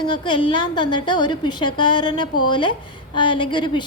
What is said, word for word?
നിങ്ങൾക്ക് എല്ലാം തന്നിട്ട് ഒരു പിശക്കാരനെ പോലെ അല്ലെങ്കിൽ ഒരു പിശ